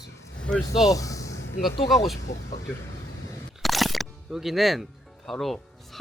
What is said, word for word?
벌써 뭔가 또 가고 싶어 학교를. 여기는 바로